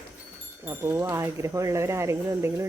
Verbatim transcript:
അപ്പോൾ ആഗ്രഹമുള്ളവരാരെങ്കിലും എന്തെങ്കിലും